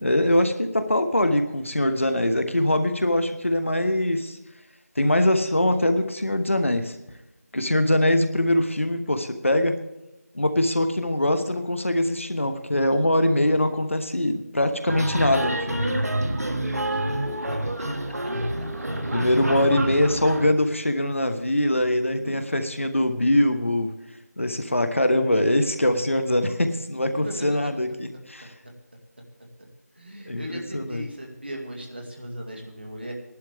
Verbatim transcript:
É, eu acho que ele tá pau a pau ali com o Senhor dos Anéis. É que Hobbit eu acho que ele é mais... Tem mais ação até do que o Senhor dos Anéis. Porque o Senhor dos Anéis, o primeiro filme, pô, você pega... Uma pessoa que não gosta não consegue assistir não. Porque é uma hora e meia, não acontece praticamente nada no filme. Primeiro uma hora e meia é só o Gandalf chegando na vila. E daí tem a festinha do Bilbo. Daí você fala, caramba, esse que é o Senhor dos Anéis. Não vai acontecer nada aqui. É eu já tentei, sabia, mostrar Senhor dos Anéis pra minha mulher.